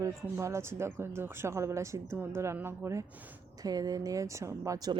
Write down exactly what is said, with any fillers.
খুব ভালো আছে। দেখো সকালবেলা সিদ্ধ মধ্যে রান্না করে খেয়ে দিয়ে নিয়ে বা চলে